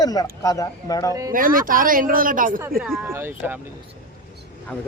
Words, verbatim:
కాదా madam madam ఈ తార ఎన్ని రోజుల డాగ్